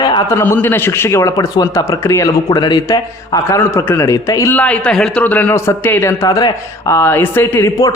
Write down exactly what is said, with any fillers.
ಆತನ ಮುಂದಿನ ಶಿಕ್ಷೆಗೆ ಒಳಪಡಿಸುವಂಥ ಪ್ರಕ್ರಿಯೆ ಎಲ್ಲವೂ ಕೂಡ ನಡೆಯುತ್ತೆ, ಆ ಕಾನೂನು ಪ್ರಕ್ರಿಯೆ ನಡೆಯುತ್ತೆ. ಇಲ್ಲ ಈತ ಹೇಳ್ತಿರೋದ್ರಲ್ಲಿ ಸತ್ಯ ಇದೆ ಅಂತ ಆದರೆ ಎಸ್ ಐ ಟಿ ರಿಪೋರ್ಟ್